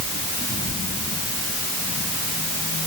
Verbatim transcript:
(no speech)